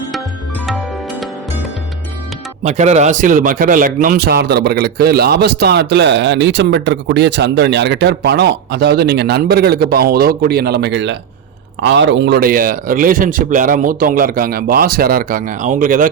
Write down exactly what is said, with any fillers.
மகர ராசி அல்லது மகர லக்னம் சார்ந்த நபர்களுக்கு லாபஸ்தானத்தில் நீச்சம் பெற்றிருக்கக்கூடிய சந்திரன் யார்கிட்ட பணம், அதாவது நீங்கள் நண்பர்களுக்கு பாவம் உதவக்கூடிய நிலைமைகளில், ஆர் உங்களுடைய ரிலேஷன்ஷிப்பில் யாராவது மூத்தவங்களாக இருக்காங்க, பாஸ் யாராக இருக்காங்க, அவங்களுக்கு ஏதாவது